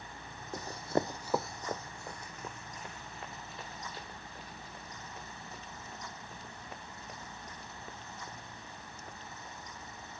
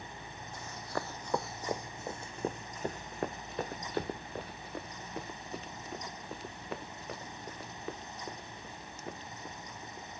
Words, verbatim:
(no speech)